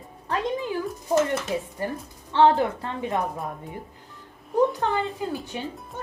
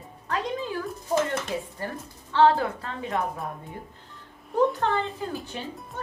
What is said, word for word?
Alüminyum folyo testim. A dörtten biraz daha büyük. Bu tarifim için